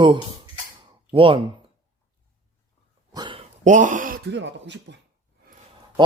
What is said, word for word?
원. 와, 드디어 나왔다. 구십 번.